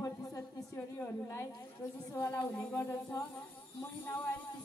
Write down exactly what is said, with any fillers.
प्रतिशत किशोरीहरूलाई रजस्वाला हुने गर्दछ। महिनावारी